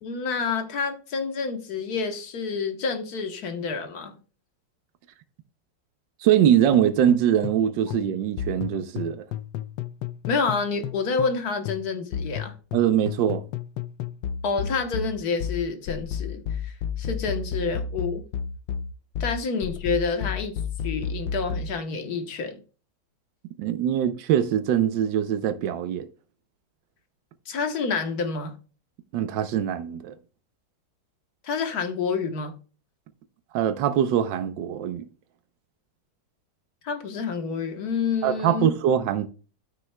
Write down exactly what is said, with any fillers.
那他真正职业是政治圈的人吗？所以你认为政治人物就是演艺圈就是了？没有啊，你我在问他的真正职业啊。呃，没错。哦，他的真正职业是政治，是政治人物，但是你觉得他一举一动很像演艺圈？因为确实政治就是在表演。他是男的吗？嗯，他是男的。他是韩国语吗？呃，他不说韩国语。他不是韩国语，嗯。呃，他不说韩